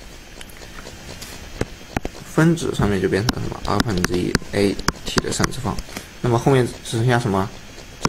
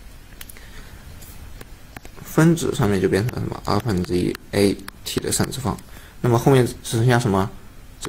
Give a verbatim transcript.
分子上面就变成什么二分之一 a t 的三次方，那么后面只剩下什么？只